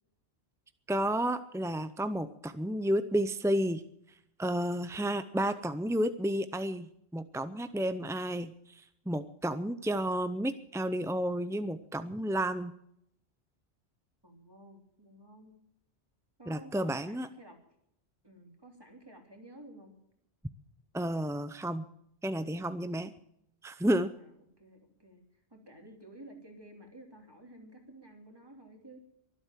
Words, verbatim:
Có, là có một cổng u ét bê-C, ờ, ha, ba cổng u ét bê-A, một cổng hát đê em i, một cổng cho mic audio với một cổng LAN Ồ, được không? là Có cơ có bản sẵn á. khi đọc ừ, có sẵn khi đọc thẻ nhớ luôn không? Ờ, không, cái này thì không nha má. À, ok ok. Thôi kệ đi, chủ yếu là chơi game mà, ý là tao hỏi thêm các tính năng của nó thôi chứ.